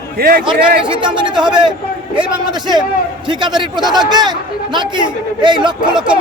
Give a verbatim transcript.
সরকারের সিদ্ধান্ত নিতে হবে এই বাংলাদেশে ঠিকাদারির প্রথা থাকবে নাকি এই লক্ষ লক্ষ